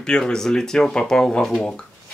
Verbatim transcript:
Первый залетел, попал во влог.